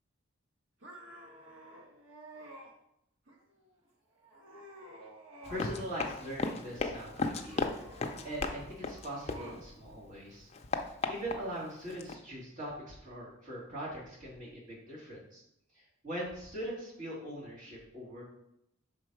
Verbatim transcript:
Personalized learning does sound ideal, and I think it's possible in small ways. Even allowing students to choose topics for, for projects can make a big difference. When students feel ownership over